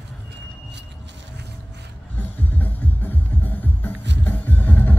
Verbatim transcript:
(no speech)